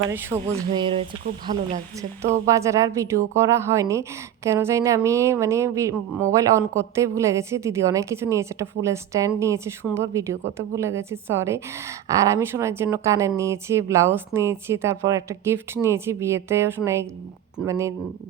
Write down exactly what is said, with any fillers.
মানে সবুজ হয়ে রয়েছে, খুব ভালো লাগছে। তো বাজার আর ভিডিও করা হয়নি, কেন জানি না আমি মানে মোবাইল অন করতেই ভুলে গেছি। দিদি অনেক কিছু নিয়েছে, একটা ফুলের স্ট্যান্ড নিয়েছে, সুন্দর ভিডিও করতে ভুলে গেছি, সরি। আর আমি সোনার জন্য কানের নিয়েছি, ব্লাউজ নিয়েছি, তারপর একটা গিফট নিয়েছি, বিয়েতে সোনাই মানে